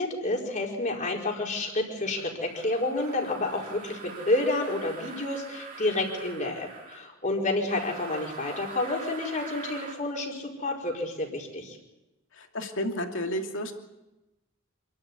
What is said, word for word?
ist, helfen mir einfache Schritt-für-Schritt-Erklärungen, dann aber auch wirklich mit Bildern oder Videos direkt in der App. Und wenn ich halt einfach mal nicht weiterkomme, finde ich halt so einen telefonischen Support wirklich sehr wichtig. Das stimmt natürlich. So